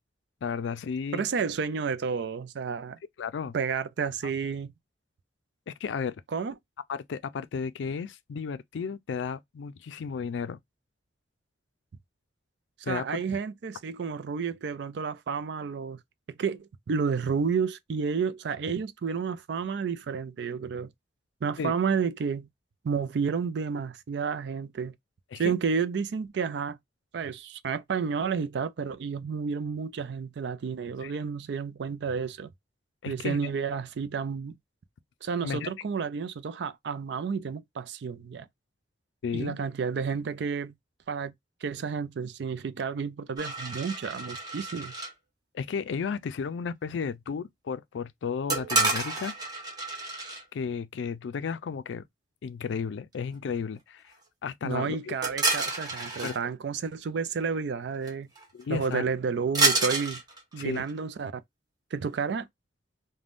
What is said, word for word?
La verdad, Pero sí, ese es el sueño de todo, o sea, sí, claro. pegarte No, así. es que, a ver, ¿Cómo? aparte, aparte de que es divertido, te da muchísimo dinero. O Te sea, da hay porque, gente, sí, como Rubius, que de pronto la fama los... Es que lo de Rubius y ellos, o sea, ellos tuvieron una fama diferente, yo creo. Una sí, fama de que movieron demasiada gente. es Sí, que, aunque ellos dicen que, ajá, pues, son españoles y tal, pero ellos movieron mucha gente latina. Yo creo que sí, ellos no se dieron cuenta de eso, de es ese que, nivel así tan... O sea, nosotros imagínate, como latinos, nosotros a- amamos y tenemos pasión, ya. Y la sí, cantidad de gente que, para que esa gente significa algo importante es mucha, muchísima. es que ellos hasta hicieron una especie de tour por, por todo Latinoamérica que, que tú te quedas como que increíble, es increíble. Hasta la No, y propia, cada vez, cada, o sea, esa gente pero, trataban como ser súper celebridades, y los exacto, hoteles de lujo y todo, y sí, llenando, o sea, te tocara,